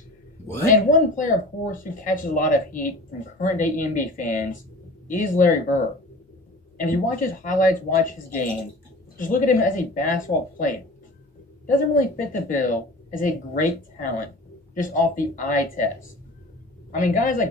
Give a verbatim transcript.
What? And one player, of course, who catches a lot of heat from current-day N B A fans is Larry Bird. And if you watch his highlights, watch his games, just look at him as a basketball player. He doesn't really fit the bill as a great talent, just off the eye test. I mean, guys like